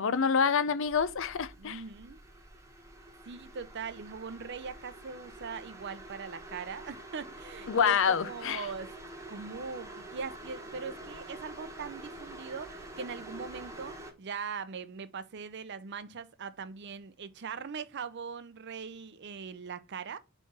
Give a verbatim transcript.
Por favor, no lo hagan, amigos. Uh-huh. Sí, total. El jabón Rey acá se usa igual para la cara. Wow. Como, y así es, pero es que es algo tan difundido que en algún momento ya me, me pasé de las manchas a también echarme jabón Rey en la cara.